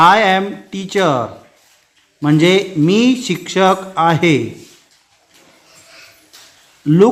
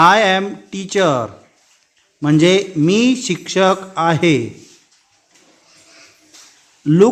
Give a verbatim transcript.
I am teacher म्हणजे मी शिक्षक आहे. लुक